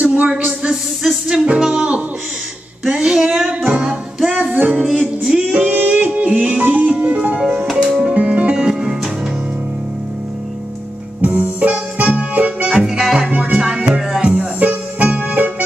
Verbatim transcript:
Works the system called Behair by Beverly D. I think I had more time there than I knew it.